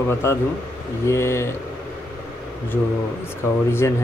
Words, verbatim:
तो बता दूं, ये जो इसका ओरिजिन है